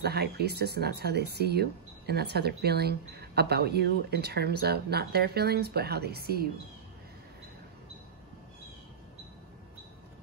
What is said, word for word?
the high priestess, and that's how they see you, and that's how they're feeling about you in terms of not their feelings, but how they see you.